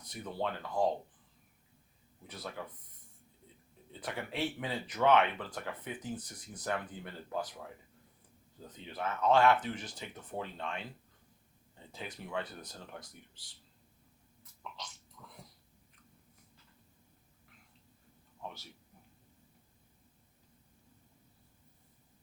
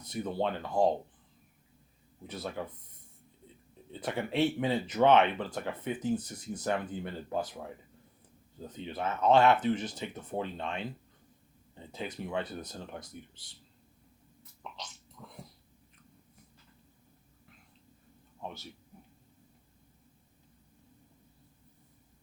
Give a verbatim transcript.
see the one in Hull, which is like a, it's like an eight minute drive, but it's like a fifteen, sixteen, seventeen minute bus ride to the theaters. I, all I have to do is just take the forty-nine, and it takes me right to the Cineplex theaters. Obviously.